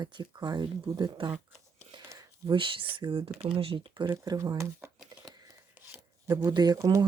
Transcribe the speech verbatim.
Тікають, буде так. Вищі сили, допоможіть, перекриваю. Да буде якомога